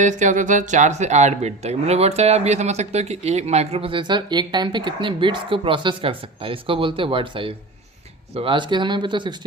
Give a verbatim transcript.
क्या होता था चार से आठ बिट तक। मतलब वर्ड साइज आप ये समझ सकते हो कि एक माइक्रो प्रोसेसर एक टाइम पे कितने बिट्स को प्रोसेस कर सकता है, इसको बोलते हैं वर्ड साइज। तो आज के समय पे तो सिक्सटी